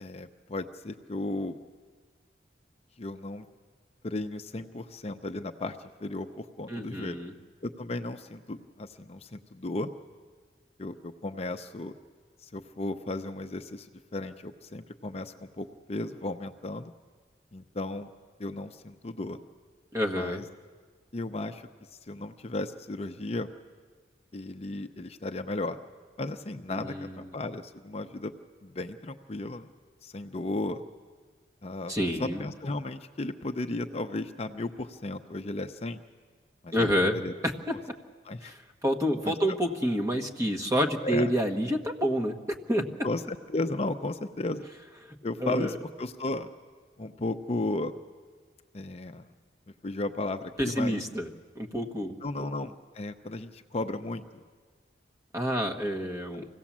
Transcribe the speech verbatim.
Eh, pode ser que eu que eu não treine cem por cento ali na parte inferior por conta do joelho. Uhum. Eu também não sinto, assim, não sinto dor. Eu eu começo se eu for fazer um exercício diferente, eu sempre começo com pouco peso, vou aumentando, então eu não sinto dor. Aham. Mas eu acho que se eu não tivesse cirurgia, ele ele estaria melhor. Mas assim, nada que Hum. atrapalhe, eu sigo uma vida bem tranquila, sem dor. Hã, só penso Sim. realmente que ele poderia talvez estar mil por cento, hoje ele é cem, mas que ele Aham. poderia estar mil por cento, mas Falta um mas falta um tranquilo. pouquinho, mas que só de ter ele É. ali já tá bom, né. Com certeza, não, com certeza. Eu falo isso Aham. porque eu sou um pouco, eh, me fugiu a palavra aqui, mas Pessimista, um pouco não, não, não, eh, quando a gente cobra muito. Ah, é um